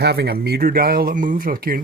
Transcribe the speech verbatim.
having a meter dial that moves like you